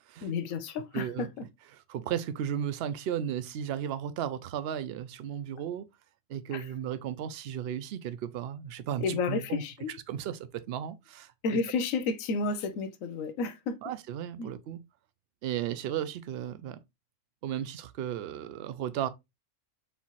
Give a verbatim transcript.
Mais bien sûr. Donc heu, faut presque que je me sanctionne si j'arrive en retard au travail, heu, sur mon bureau et que je me récompense si je réussis quelque part. Je sais pas, un Et petit bah, bonbon, quelque réfléchis. chose comme ça, ça peut être marrant et ça Réfléchis effectivement à cette méthode, ouais. ouais, c'est vrai, hein, pour le coup et c'est vrai aussi que, bah, au même titre que retard